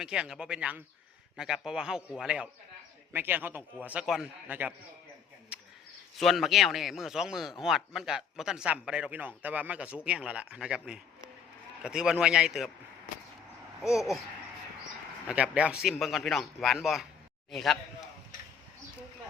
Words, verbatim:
แข้งกับบ่เป็นหยังนะครับเพราะว่าเฮาขัวแล้วแม่แข้งเขาต้องขัวซะก่อนนะครับส่วนมะแก้วนี่มือสองมือหอดมันก็บ่ทันซ้ำไปได้ดอกพี่น้องแต่ว่ามันก็สุกแห้งแล้วล่ะนะครับนี่ก็ถือว่าหน่วยใหญ่เติบโอ้โอ้นะครับเดี๋ยวซิมเบิ่งก่อนพี่น้องหวานบ่นี่ครับ